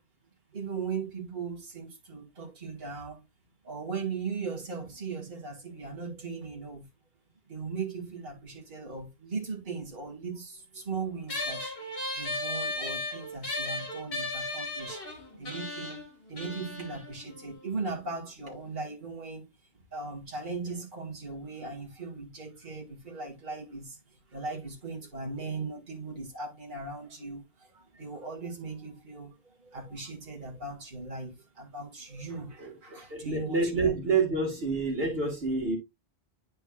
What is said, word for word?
even when people seems to talk you down, or when you yourself see yourself as if you are not doing enough, they will make you feel appreciated of little things or little small wins that you've won or things that you have done, you've accomplished. They make you they make you feel appreciated. Even about your own life, even when um, challenges comes your way and you feel rejected, you feel like life is your life is going to an end, nothing good is happening around you. They will always make you feel appreciated about your life, about you let, doing what let, you are let, doing. let's just say let's just say